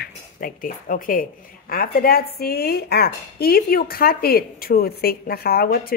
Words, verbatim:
like this okay after that see ah if you cut it too thick นะคะ what to